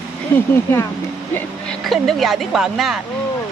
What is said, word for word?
ขึ้นทุกอย่างที่ขวางหน้า